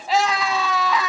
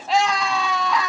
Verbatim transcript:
(no speech)